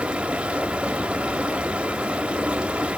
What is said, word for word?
(no speech)